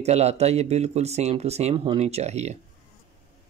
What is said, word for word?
निकल आता है ये बिल्कुल सेम टू सेम होनी चाहिए।